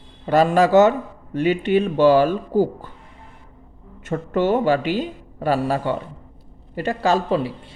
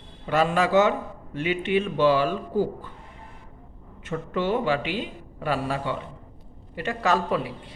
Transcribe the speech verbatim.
রান্নাঘর লিটিল বল কুক, ছোট্ট বাটি রান্নাঘর। এটা কাল্পনিক।